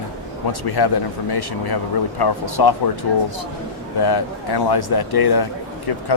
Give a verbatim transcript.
Once we have that information, we have a really powerful software tools that analyze that data, give